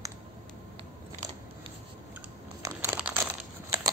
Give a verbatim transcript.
(no speech)